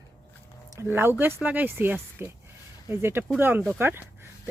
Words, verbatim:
লাউ গাছ লাগাইছি আজকে, এই যে এটা পুরো অন্ধকার, তো